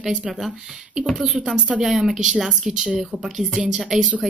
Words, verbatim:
jest prawda, i po prostu tam stawiają jakieś laski czy chłopaki zdjęcia, ej słuchaj,